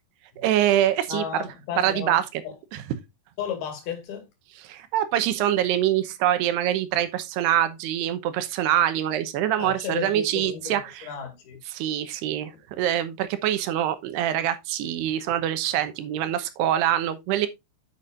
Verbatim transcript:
Ehm, eh sì, Ah, par parla di basket. basketball. Solo basket? Eh, poi ci son delle mini storie magari tra i personaggi, un po' personali, magari storie Ah, d'amore, cioè storie leggi solo per i d'amicizia. personaggi. Sì, sì, ehm, perché poi sono, ehm, ragazzi sono adolescenti, quindi vanno a scuola, hanno quelle